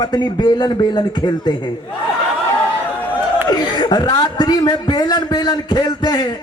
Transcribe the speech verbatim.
पत्नी बेलन बेलन खेलते हैं, रात्रि में बेलन बेलन खेलते हैं।